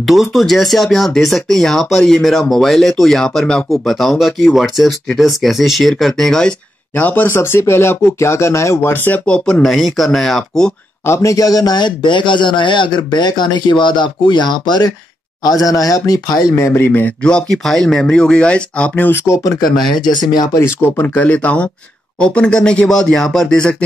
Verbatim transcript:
दोस्तों जैसे आप यहाँ देख सकते हैं, यहाँ पर ये मेरा मोबाइल है, तो यहाँ पर मैं आपको बताऊंगा कि व्हाट्सएप स्टेटस कैसे शेयर करते हैं गाइस। यहाँ पर सबसे पहले आपको क्या करना है, व्हाट्सएप को ओपन नहीं करना है आपको, आपने क्या करना है, बैक आ जाना है। अगर बैक आने के बाद आपको यहाँ पर आ जाना है अपनी फाइल मेमोरी में, जो आपकी फाइल मेमोरी होगी गाइस, आपने उसको ओपन करना है। जैसे मैं यहाँ पर इसको ओपन कर लेता हूँ। ओपन करने के बाद यहाँ पर दे सकते हैं